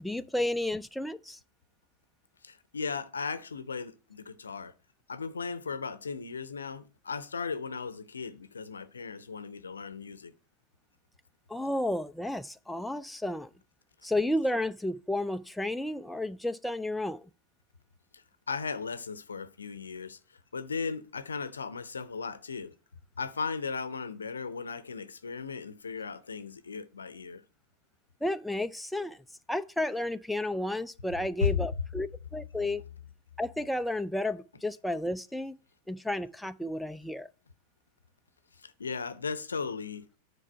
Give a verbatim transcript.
Do you play any instruments? Yeah, I actually play the, the guitar. I've been playing for about ten years now. I started when I was a kid because my parents wanted me to learn music. Oh, that's awesome. So you learned through formal training or just on your own? I had lessons for a few years, but then I kind of taught myself a lot too. I find that I learn better when I can experiment and figure out things ear by ear. That makes sense. I've tried learning piano once, but I gave up pretty quickly. I think I learned better just by listening and trying to copy what I hear. Yeah, that's totally.